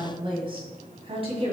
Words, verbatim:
Lakes. How to get